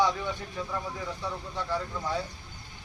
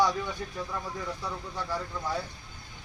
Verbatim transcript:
आदिवासी क्षेत्रामध्ये रस्ता रोकोचा कार्यक्रम आहे।